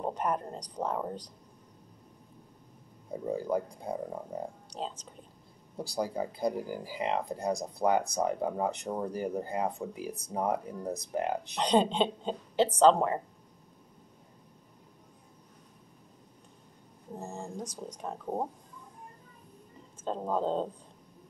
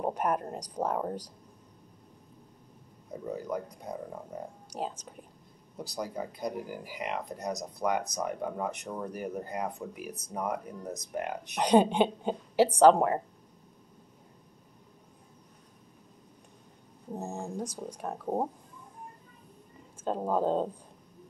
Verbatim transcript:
little pattern as flowers. I really like the pattern on that. Yeah, it's pretty. Looks like I cut it in half. It has a flat side, but I'm not sure where the other half would be. It's not in this batch. It's somewhere. And this one is kind of cool. It's got a lot of